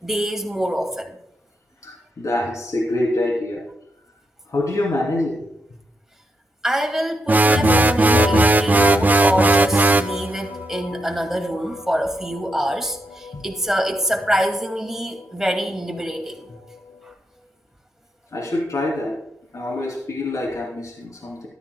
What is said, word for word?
days more often. That's a great idea. How do you manage it? I will put my phone in airplane mode or just leave it in another room for a few hours. It's uh, it's surprisingly very liberating. I should try that. I always feel like I'm missing something.